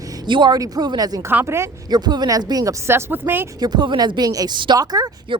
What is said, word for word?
You already proven as incompetent. You're proven as being obsessed with me. You're proven as being a stalker. You're